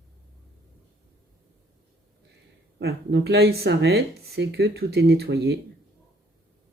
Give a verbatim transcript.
Voilà, donc là il s'arrête, c'est que tout est nettoyé.